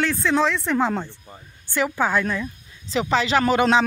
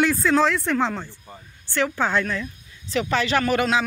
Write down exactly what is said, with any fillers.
Ele ensinou isso, irmã Mãe? Seu pai, né? Seu pai já morou na